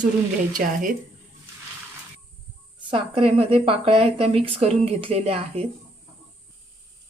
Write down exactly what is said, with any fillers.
चुरून घ्यायचे आहेत. साखरेमध्ये पाकळ्या एकदा मिक्स करून घेतलेल्या आहेत.